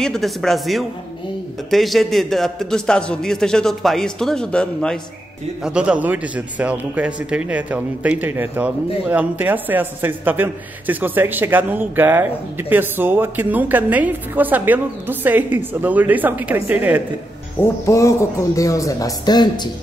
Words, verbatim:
desse Brasil. Amém. Tem gente de, de, dos Estados Unidos, tem gente de outro país, tudo ajudando nós. A dona Lourdes, gente do céu, ela não conhece a internet, ela não tem internet, ela não, ela não tem acesso. Vocês tá vendo? Vocês conseguem chegar num lugar de pessoa que nunca nem ficou sabendo dos seis. A dona Lourdes nem sabe o que é a internet. O pouco com Deus é bastante.